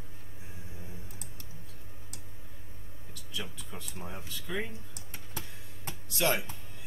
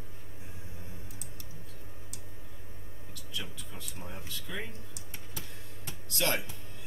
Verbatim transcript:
It's jumped across to my other screen. So